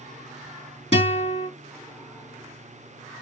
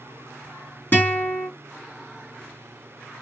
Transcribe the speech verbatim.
(no speech)